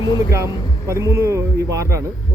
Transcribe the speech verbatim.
പതിമൂന്ന് ഗ്രാം പതിമൂന്ന് ഈ വാർഡാണ്.